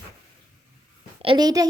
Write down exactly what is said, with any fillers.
এইটা